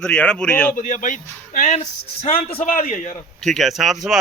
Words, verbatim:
ਹਰਿਆਣਾ ਪੂਰੀ ਜਾ ਵਧੀਆ ਬਾਈ ਐਨ ਸ਼ਾਂਤ ਸੁਭਾਅ ਦੀ ਆ ਯਾਰ ਠੀਕ ਹੈ ਸ਼ਾਂਤ ਸੁਭਾਅ